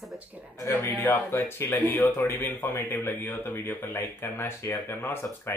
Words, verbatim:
बच के रहना। अगर वीडियो आपको अच्छी लगी हो, थोड़ी भी इंफॉर्मेटिव लगी हो, तो वीडियो को लाइक करना, शेयर करना और सब्सक्राइब